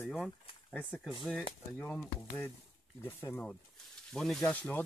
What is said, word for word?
העסק הזה היום עובד יפה מאוד. בואו ניגש לעוד